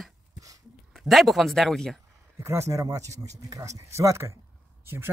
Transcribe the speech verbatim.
Дай Бог вам здоровья. Прекрасный аромат чесночный, прекрасный. Сладкое.